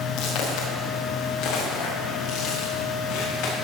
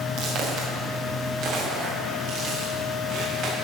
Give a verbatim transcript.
(no speech)